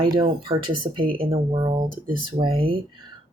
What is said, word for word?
I don't participate in the world this way.